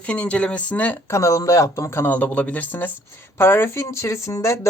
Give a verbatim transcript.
Paragrafin incelemesini kanalımda yaptım. Kanalda bulabilirsiniz. Paragrafin içerisinde